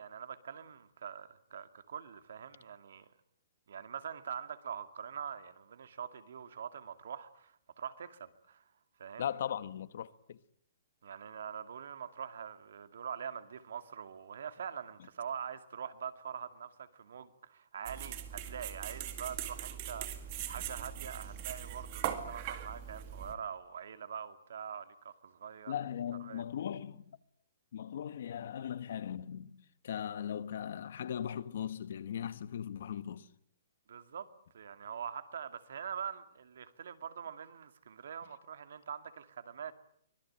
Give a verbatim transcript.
يعني انا بتكلم ك... ك... ككل فاهم يعني. يعني مثلا انت عندك لو هتقارنها يعني ما بين الشواطئ دي وشواطئ مطروح، مطروح تكسب لا فاهم. طبعا مطروح تكسب. يعني انا بقول ان مطروح بيقولوا عليها مالديف مصر، وهي فعلا انت سواء عايز تروح بقى تفرهد نفسك في موج عالي هتلاقي، عايز بقى تروح انت حاجة هادية هتلاقي برضه. لو انت مثلا معاك عيال صغيرة او عيلة بقى وبتاع وليك اخ صغير لا هي تمام. مطروح، مطروح هي اجمد حاجه مطروح. ك لو كحاجه بحر متوسط يعني هي احسن حاجه في البحر المتوسط. بالظبط يعني هو حتى بس هنا بقى اللي يختلف برضه ما بين اسكندرية ومطروح ان انت عندك الخدمات